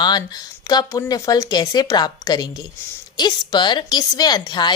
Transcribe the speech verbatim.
का पुण्य फल कैसे प्राप्त करेंगे? इस पर इक्कीसवें अध्याय